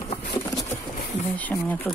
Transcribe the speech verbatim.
Дальше у меня тут